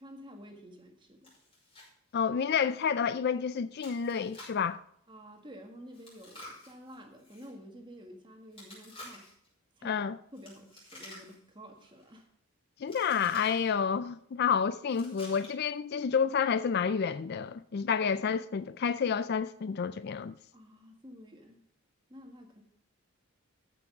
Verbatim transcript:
川菜我也挺喜欢吃的。哦，云南菜的话一般就是菌类是吧？啊，对，然后那边有酸辣的，反正我们这边有一家那个云南菜，嗯，特别好吃，我觉得可好吃了。真的啊，哎呦，他好幸福。我这边其实中餐还是蛮远的，就是大概有三十分钟，开车要三十分钟这个样子。啊，这么远，那那可